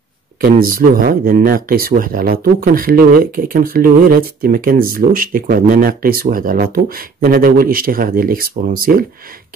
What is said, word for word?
كنزلوها. اذا ناقص واحد على طو كنخليوه كنخليوه غير هادشي ما كنزلوش، يكون عندنا ناقص واحد على طو. اذا هذا هو الاشتقاق ديال الاكسبونونسيال.